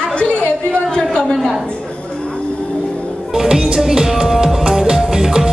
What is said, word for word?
Actually, everyone should come and dance.